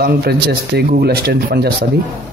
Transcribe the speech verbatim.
Long press చేస్తే Google assistant పనిచేస్తుంది.